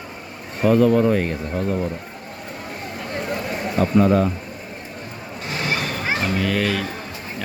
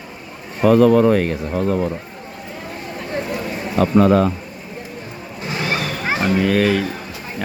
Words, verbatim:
হজও বড় হয়ে গেছে, হজও বড়। আপনারা আমি এই